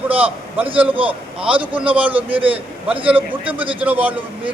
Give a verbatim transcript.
కూడా బలిజలకు ఆదుకున్న వాళ్ళు మీరే, బలిజలకు గుర్తింపు తెచ్చిన వాళ్ళు మీరే.